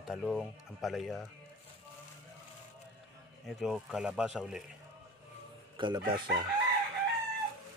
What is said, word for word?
talong, ampalaya. Ito kalabasa uli. Kalabasa.